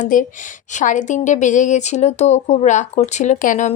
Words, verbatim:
আমাদের সাড়ে তিনটে বেজে গেছিলো, তো ও খুব রাগ করছিল কেন